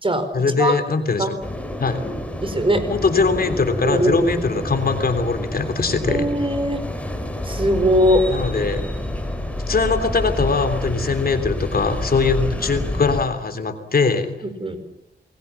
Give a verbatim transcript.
じゃあ、一番、あれで、なんて言うんでしょう。はい。ですよね。ほんとゼロメートルからゼロメートルの看板から登るみたいなことしてて。へえ、すごなので、普通の方々は本当ににせんメートルとか、そういう中腹から始まっい。うて、んうん。